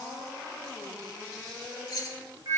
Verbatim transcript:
(no speech)